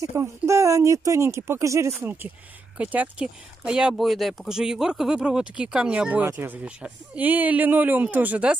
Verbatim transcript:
Да, они тоненькие. Покажи рисунки. Котятки. А я обои дай покажу. Егорка выбрал вот такие камни обои. И линолеум тоже, да?